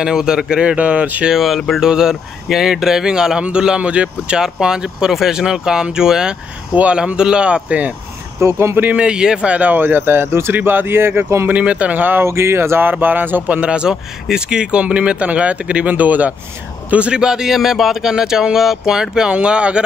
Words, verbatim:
मैंने उधर grader, शेवल, bulldozer यानी ड्राइविंग अल्हम्दुलिल्लाह मुझे चार पांच प्रोफेशनल काम जो हैं वो अल्हम्दुलिल्लाह आते हैं। तो कंपनी में ये फ़ायदा हो जाता है। दूसरी बात ये है कि कंपनी में तनख्वाह होगी हज़ार, बारह सौ, पंद्रह सौ, इसकी कंपनी में तनख्वाह है तकरीबन दो हज़ार। दूसरी बात ये मैं बात करना चाहूँगा, पॉइंट पे आऊँगा, अगर